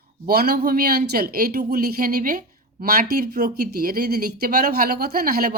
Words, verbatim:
বনভূমি অঞ্চল এইটুকু লিখে নিবে। মাটির প্রকৃতি এটা যদি লিখতে পারো ভালো কথা, না হলে